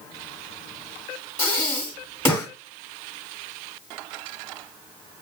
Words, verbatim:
(no speech)